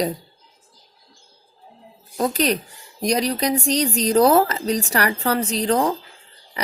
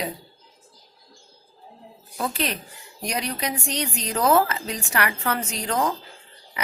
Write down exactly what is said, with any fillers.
Okay, here you can see zero will start from zero